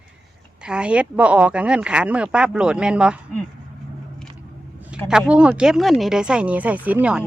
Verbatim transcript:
ถ้าเฮ็ดบ่ออกกับเงินขานมือป้าโปรดแม่นบ่ถ้าผู้เขาเก็บเงินนี่ได้ใส่หนี้ใส่สินหย่อน